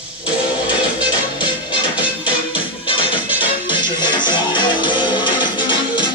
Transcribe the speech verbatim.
(no speech)